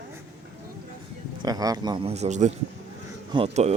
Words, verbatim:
Це гарно, ми завжди готові.